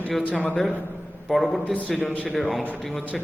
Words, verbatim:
হচ্ছে আমাদের পরবর্তী সৃজনশীলের অংশটি হচ্ছে